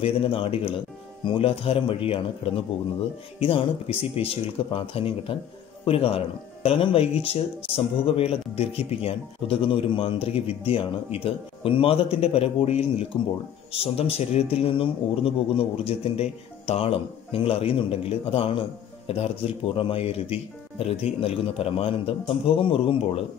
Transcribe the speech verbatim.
വേദന നാഡികൾ മൂലാധാരം വഴിയാണ് കടന്നു പോകുന്നത്. ഇതാണ് പി സി പേശികൾക്ക് പ്രാധാന്യം കിട്ടാൻ ഒരു കാരണം. ചലനം വൈകിച്ച് സംഭോഗവേള ദീർഘിപ്പിക്കാൻ ഉതകുന്ന ഒരു മാന്ത്രിക വിദ്യയാണ് ഇത്. ഉന്മാദത്തിന്റെ പരകോടിയിൽ നിൽക്കുമ്പോൾ സ്വന്തം ശരീരത്തിൽ നിന്നും ഊർന്നു പോകുന്ന ഊർജത്തിന്റെ താളം നിങ്ങൾ അറിയുന്നുണ്ടെങ്കിൽ അതാണ് യഥാർത്ഥത്തിൽ പൂർണ്ണമായ രതി രതി നൽകുന്ന പരമാനന്ദം. സംഭോഗം മുറുകുമ്പോൾ